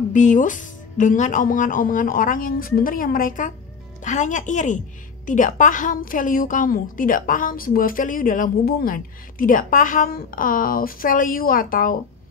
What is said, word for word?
bius dengan omongan-omongan orang yang sebenarnya mereka hanya iri, tidak paham value kamu, tidak paham sebuah value dalam hubungan, tidak paham uh, value atau